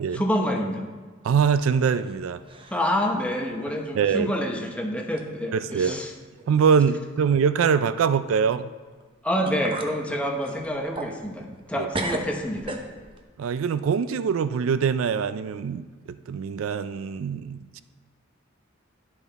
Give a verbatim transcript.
예. 소방관입니다. 아, 정답입니다. 아, 네. 이번엔 좀 쉬운 걸 네, 내주실 텐데. 네. 그랬어요. 한번 좀 역할을 바꿔볼까요? 아, 네. 그럼 제가 한번 생각을 해보겠습니다. 자, 예. 생각했습니다. 아, 이거는 공직으로 분류되나요? 아니면 어떤 민간